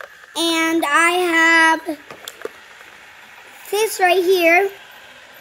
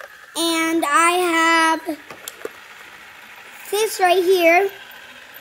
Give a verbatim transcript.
And I have this right here.